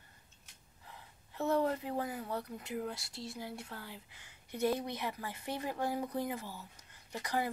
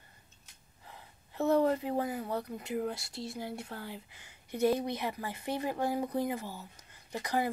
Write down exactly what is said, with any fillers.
Hello everyone and welcome to Rusty's ninety-five. Today we have my favorite Lightning McQueen of all, the Carnival.